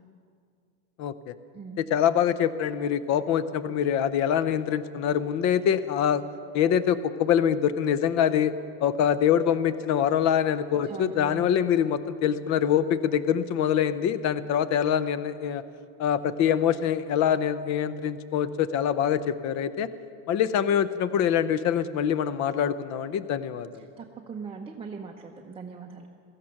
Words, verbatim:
Okay. హ్మ్. అంటే చాలా బాగా చెప్పారండి. మీరు ఈ కోపం వచ్చినప్పుడు మీరు అది ఎలా నియంత్రించుకున్నారు? ముందైతే ఆహ్, ఏదైతే కుక్కపిల్ల మీకు దొరికింది నిజంగా అది ఒక దేవుడు పంపించిన వరంలా అని అనుకోవచ్చు. అవును. దానివల్లే మీరు మొత్తం తెలుసుకున్నారు. ఓపిక దగ్గర నుంచి మొదలైంది. దాని తర్వాత ఎలా నిర్ణ ఆహ్, ఆహ్, ప్రతి ఎమోషన్ ఎలా నియ నియంత్రించుకోవచ్చో చాలా బాగా చెప్పారు. అయితే మళ్ళీ సమయం వచ్చినప్పుడు ఇలాంటి విషయాల గురించి మళ్ళీ మనం మాట్లాడుకుందామండి. ధన్యవాదాలు. తప్పకుండా అండి. మళ్ళీ మాట్లాడదాం. ధన్యవాదాలు.